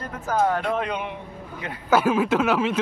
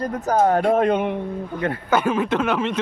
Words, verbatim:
Doon sa ano, yung... Tayo minto na minto.